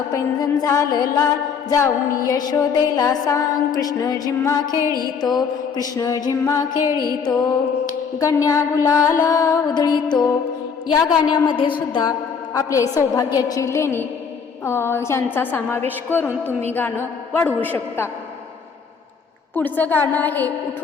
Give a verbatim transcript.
पैंजण झालं लाल, जाऊन यशोदेला सांग, कृष्ण झिम्मा खेळीतो, कृष्ण झिम्मा खेळीतो, गण्या गुलाल उधळीतो. या गाण्यामध्ये सुद्धा आपले सौभाग्याची लेणी ह्यांचा समावेश करून तुम्ही गाणं वाढवू शकता. पुढचं गाणं आहे उठून